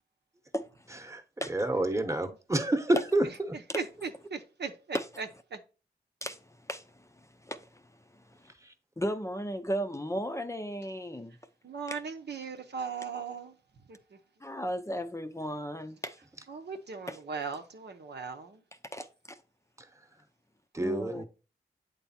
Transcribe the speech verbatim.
Yeah, well, you know. Good morning, good morning. Morning, beautiful. How's everyone? Oh, we're doing well, doing well. Doing